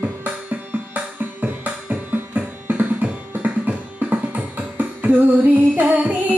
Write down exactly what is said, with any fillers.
दुरितनी